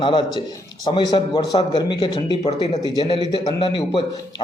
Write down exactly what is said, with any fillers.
નારાજ છે. સમયસર વરસાદ, ગરમી કે ઠંડી પડતી નથી, જેને લીધે અન્નની ઉપજ